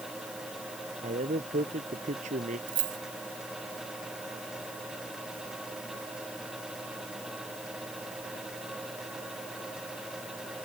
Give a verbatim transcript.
However perfect the picture may